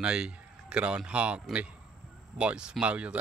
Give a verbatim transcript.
này còn họt này bội màu như